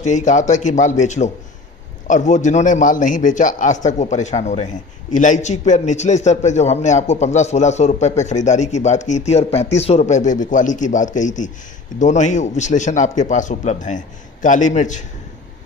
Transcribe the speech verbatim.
यही कहा था कि माल बेच लो, और वो जिन्होंने माल नहीं बेचा आज तक वो परेशान हो रहे हैं। इलायची पर निचले स्तर पर जब हमने आपको पंद्रह सोलह सौ रुपये पे खरीदारी की बात की थी और पैंतीस सौ रुपये पे बिकवाली की बात कही थी, दोनों ही विश्लेषण आपके पास उपलब्ध हैं। काली मिर्च